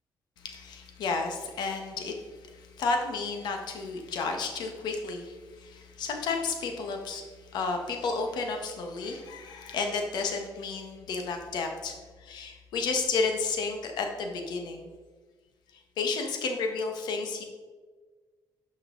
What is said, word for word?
Yes, and it taught me not to judge too quickly. Sometimes people ups, uh, people open up slowly, and that doesn't mean they lack depth. We just didn't sync at the beginning. Patience can reveal things